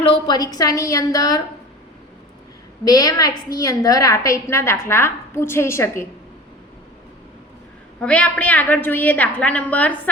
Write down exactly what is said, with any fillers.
દાખલો પરીક્ષાની અંદર બે માર્ક્સની અંદર આ ટાઈપના દાખલા પૂછાઈ શકે. હવે આપણે આગળ જોઈએ દાખલા નંબર